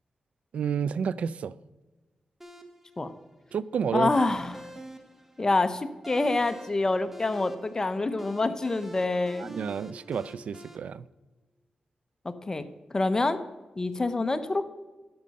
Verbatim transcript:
음, 생각했어. 좋아. 조금 어려울 거야. 아, 야, 쉽게 해야지. 어렵게 하면 어떻게 안 그래도 못 맞추는데. 아니야, 쉽게 맞출 수 있을 거야. 오케이. 그러면 이 채소는 초록,